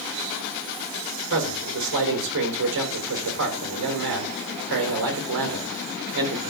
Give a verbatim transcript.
Presently, the sliding screens were gently pushed apart when a young man, carrying a lighted lantern, entered